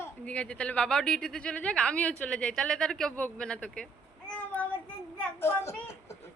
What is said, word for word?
ঠিক আছে, তাহলে বাবাও ডিউটিতে চলে যাক, আমিও চলে যাই, তাহলে তার কেউ বকবে না তোকে।